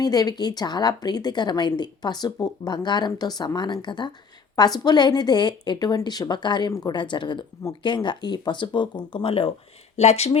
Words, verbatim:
లక్ష్మీదేవికి చాలా ప్రీతికరమైంది. పసుపు బంగారంతో సమానం కదా. పసుపు లేనిదే ఎటువంటి శుభకార్యం కూడా జరగదు. ముఖ్యంగా ఈ పసుపు కుంకుమలో లక్ష్మీ